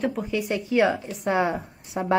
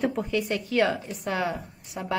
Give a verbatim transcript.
Porque esse aqui, ó, essa, essa